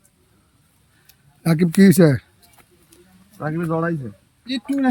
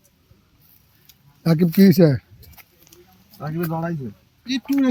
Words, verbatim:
রাকিব কি হয়েছে? রাকিব দৌড়াইছে।